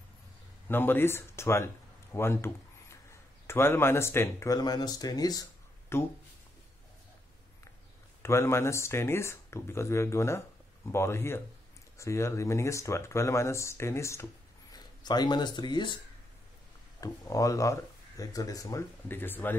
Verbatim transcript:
number is twelve. one, two. twelve minus ten. twelve minus ten is two. twelve minus ten is two because we are given a borrow here. So here remaining is twelve. twelve minus ten is two. five minus three is two. All are hexadecimal digits.